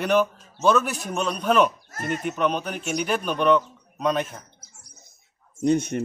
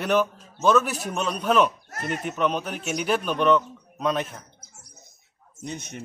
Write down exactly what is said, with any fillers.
ino borokni simbol wngphano chini tipra motoni candidate no borok manaikha nin